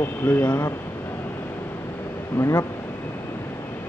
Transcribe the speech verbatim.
เรือครับเหมือนครับ